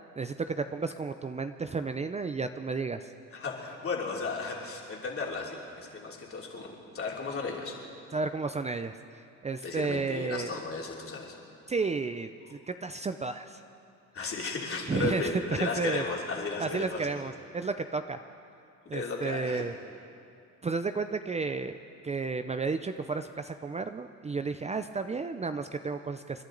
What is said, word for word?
Necesito que te pongas como tu mente femenina y ya tú me digas. Bueno, o sea, entenderla, sí. Es que más que todo es como saber cómo son ellos. Saber cómo son ellos. Decir mentiras, todo Este, eso, tú sabes. sí, ¿qué tal? Así son todas. Así, pero en fin, así las queremos, Entonces, así las así los queremos. queremos. Es lo que toca. Es lo que hay. Este, pues haz de cuenta que, que me había dicho que fuera a su casa a comer, ¿no? Y yo le dije, ah, está bien, nada más que tengo cosas que,